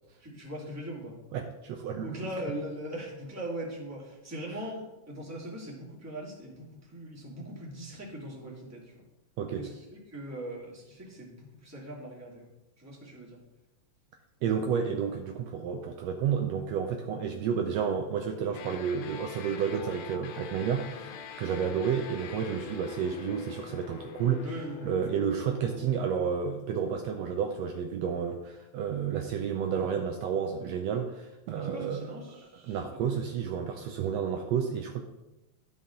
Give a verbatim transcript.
Tu, tu vois ce que je veux dire ou pas? Ouais, je vois le Donc là, truc. euh, la- la- donc là, ouais, tu vois. C'est vraiment. Dans The Last of Us, c'est beaucoup plus réaliste et beaucoup plus. Ils sont beaucoup plus discrets que dans The Walking Dead, tu vois. Ok. Donc ce qui fait que, euh, ce qui fait que c'est beaucoup plus agréable à regarder. Ouais. Je vois ce que tu veux dire. Et donc, ouais, et donc, du coup, pour, pour te répondre, donc, euh, en fait, quand H B O, bah, déjà, euh, moi, tu vois, tout à l'heure, je parlais de, de House of the Dragons avec, euh, avec mon gars, que j'avais adoré, et donc, en fait, je me suis dit, bah, c'est H B O, c'est sûr que ça va être un truc cool. Oui, oui, Euh, et le choix de casting, alors, euh, Pedro Pascal, moi, j'adore, tu vois, je l'ai vu dans euh, euh, la série Mandalorian, la Star Wars, génial. oui. Narcos Euh, aussi, non? Je- Narcos aussi, il joue un perso secondaire dans Narcos, et je crois